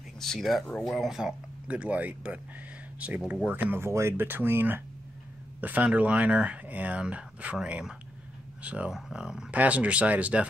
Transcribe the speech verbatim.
You can see that real well without good light, but it's able to work in the void between the fender liner and the frame. So um, passenger side is definitely